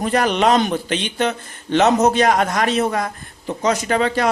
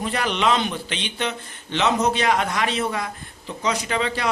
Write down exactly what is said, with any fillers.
भुजा लंब, तो ये तो लंब हो गया, आधारी होगा, तो कॉस थीटा क्या